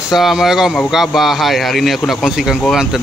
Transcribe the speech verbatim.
Assalamualaikum, apa khabar? Hai, hari ni aku nak kongsikan korang tentang